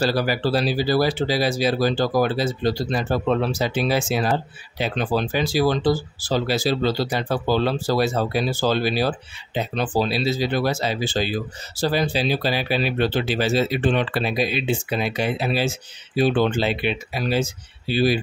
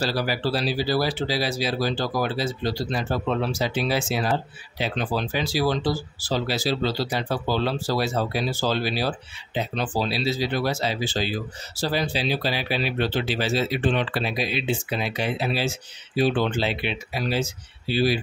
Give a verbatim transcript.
Welcome back to the new video, guys. Today guys we are going to talk about guys Bluetooth network problem setting guys in our Technophone. Friends, you want to solve guys your Bluetooth network problem. So guys, how can you solve in your Technophone? In this video guys I will show you. So friends, when you connect any Bluetooth device guys, it do not connect guys, it disconnect guys, and guys you don't like it, and guys you